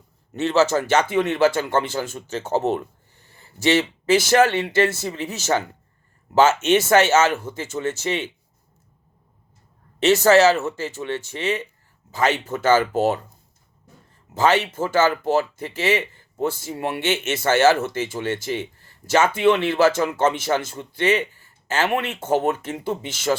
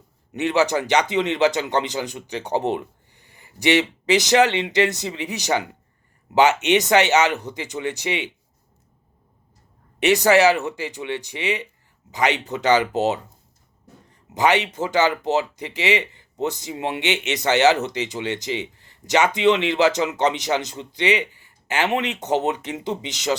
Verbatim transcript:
নির্বাচন জাতীয় নির্বাচন কমিশন সূত্রে খবর যে স্পেশাল ইন্টেন্সিভ রিভিশন বা এসআইআর হতে চলেছে এসআইআর হতে চলেছে ভাই ফোটার পর ভাই ফোটার পর থেকে পশ্চিমবঙ্গে এসআইআর হতে চলেছে। জাতীয় নির্বাচন কমিশন সূত্রে এমনই খবর কিন্তু বিশ্বস্ত